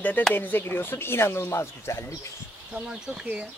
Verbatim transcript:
de denize giriyorsun. İnanılmaz güzel, lüks. Tamam, çok iyi.